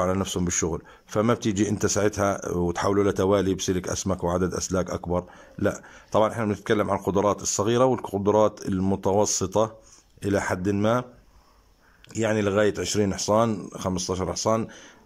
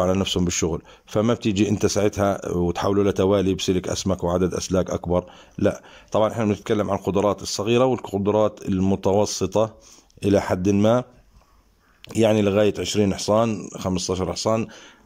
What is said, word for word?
على نفسهم بالشغل، فما بتيجي انت ساعتها وتحولوا لتوالي بسلك اسمك وعدد اسلاك اكبر، لا. طبعا احنا بنتكلم عن القدرات الصغيره والقدرات المتوسطه الى حد ما، يعني لغايه عشرين حصان خمسة عشر حصان